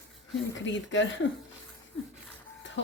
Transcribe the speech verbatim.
खरीद कर